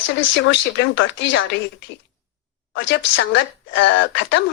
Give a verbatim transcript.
से वो शिवलिंग बढ़ती जा रही थी और जब संगत खत्म